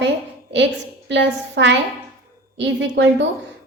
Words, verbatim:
x plus five is equal to